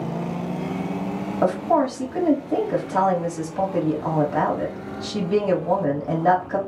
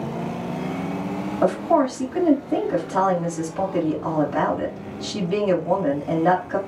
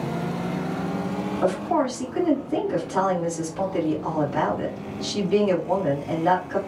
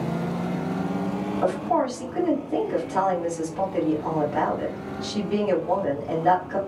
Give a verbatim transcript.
Of course, he couldn't think of telling Missus Pontellier all about it, she being a woman and not